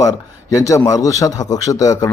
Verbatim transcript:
यांच्या मार्गदर्शनात हा कक्ष तयार करण्यात